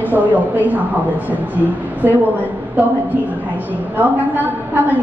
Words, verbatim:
都有非常好的成绩，所以我们都很替你开心。然后刚刚他们。